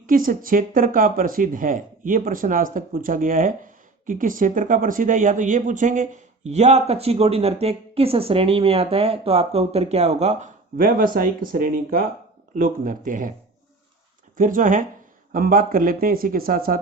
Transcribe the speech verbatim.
किस क्षेत्र का प्रसिद्ध है? ये प्रश्न आज तक पूछा गया है कि किस क्षेत्र का प्रसिद्ध है, या तो ये पूछेंगे या कच्ची घोड़ी नृत्य किस श्रेणी में आता है, तो आपका उत्तर क्या होगा? व्यावसायिक श्रेणी का लोक नृत्य है। फिर जो है हम बात कर लेते हैं इसी के साथ साथ